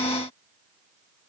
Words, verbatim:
(no speech)